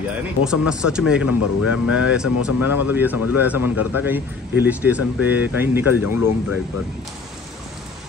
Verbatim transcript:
नहीं मौसम ना सच में एक नंबर हो गया। मैं ऐसे मौसम में ना मतलब ये समझ लो ऐसा मन करता कहीं हिल स्टेशन पे कहीं निकल जाऊं लॉन्ग ड्राइव पर।